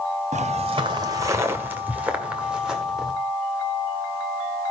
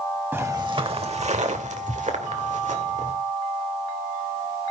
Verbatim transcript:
(no speech)